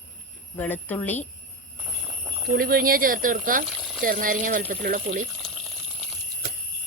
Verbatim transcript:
വെളുത്തുള്ളി, പുളി പിഴിഞ്ഞ് ചേർത്ത് കൊടുക്കുക, ചെറുനാരങ്ങ വലുപ്പത്തിലുള്ള പുളി.